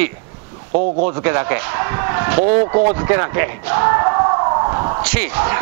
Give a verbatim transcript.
方向づけだけ方向づけだけチー